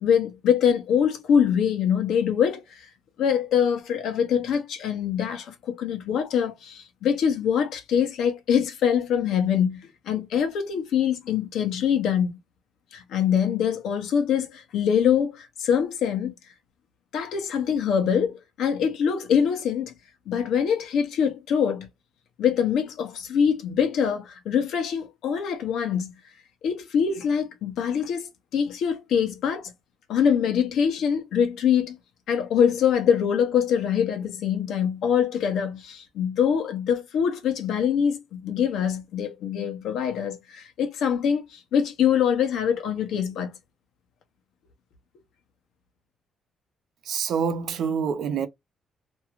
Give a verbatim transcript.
with with an old school way. You know, they do it with a fr- uh, with a touch and dash of coconut water, which is what tastes like it's fell from heaven, and everything feels intentionally done. And then there's also this lelo sumsem that is something herbal and it looks innocent, but when it hits your throat with a mix of sweet, bitter, refreshing all at once, it feels like Bali just takes your taste buds on a meditation retreat and also at the roller coaster ride at the same time, all together. Though the foods which Balinese give us, they give, provide us, it's something which you will always have it on your taste buds. So true in it.